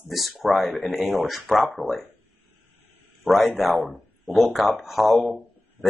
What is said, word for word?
describe in English properly, write down, look up how